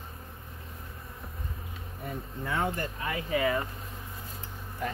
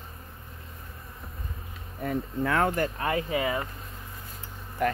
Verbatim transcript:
And now that I have